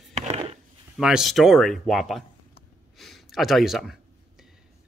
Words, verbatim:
My story, Whopper. I'll tell you something.